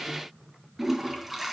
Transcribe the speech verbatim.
(no speech)